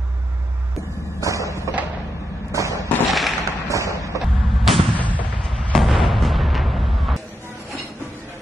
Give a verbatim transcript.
(no speech)